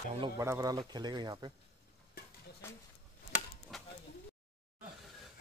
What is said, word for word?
हम लोग बड़ा बड़ा लोग खेलेगा यहाँ पे।